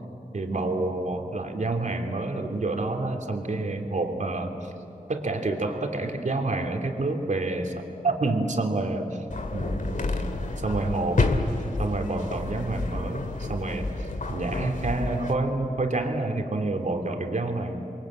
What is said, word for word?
thì bầu lại giáo hoàng mới là cũng chỗ đó đó. Xong cái họp ờ, tất cả triều tập tất cả các giáo hoàng ở các nước về xong rồi xong rồi họp xong rồi bầu chọn giáo hoàng mới, xong rồi nhả khá khối khối trắng ra thì coi như là bầu chọn được giáo hoàng.